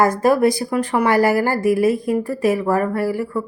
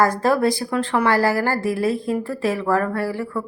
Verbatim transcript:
ভাজতেও বেশিক্ষণ সময় লাগে না, দিলেই কিন্তু তেল গরম হয়ে গেলে খুব